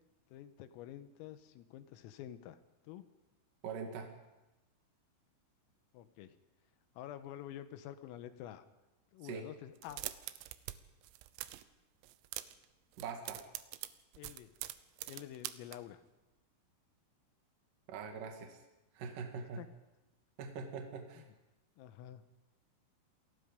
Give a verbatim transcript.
treinta, cuarenta, cincuenta, sesenta. ¿Tú? cuarenta. Ok. Ahora vuelvo yo a empezar con la letra A. uno, sí. dos, tres. A. Basta. L. L de, de Laura. Ah, gracias. Ajá.